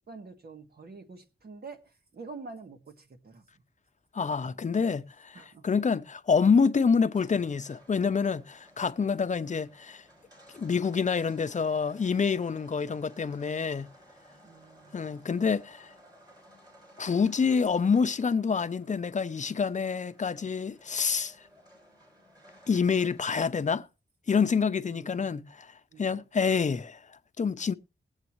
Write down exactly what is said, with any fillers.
습관도 좀 버리고 싶은데 이것만은 못 고치겠더라고요. 아, 근데, 그러니까 업무 때문에 볼 때는 있어. 왜냐면은 가끔 가다가 이제 미국이나 이런 데서 이메일 오는 거 이런 것 때문에, 음. 음, 근데 굳이 업무 시간도 아닌데 내가 이 시간에까지 이메일을 봐야 되나? 이런 생각이 드니까는 그냥, 에이, 좀 진,